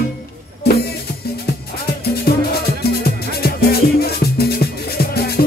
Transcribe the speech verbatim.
(no speech)